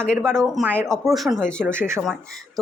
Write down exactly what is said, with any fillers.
আগের বারও মায়ের অপারেশন হয়েছিল সেই সময়। তো